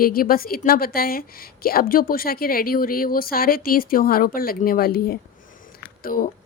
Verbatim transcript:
ये बस इतना पता है कि अब जो पोशाकें रेडी हो रही है वो सारे तीज त्योहारों पर लगने वाली है। तो